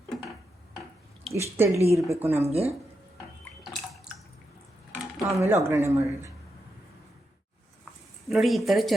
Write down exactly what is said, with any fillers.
ಇಷ್ಟು ತೆಳ್ಳಿ ಇರಬೇಕು ನಮಗೆ. ಆಮೇಲೆ ಒಗ್ಗರಣೆ ಮಾಡೋಣ. ನೋಡಿ ಈ ಥರ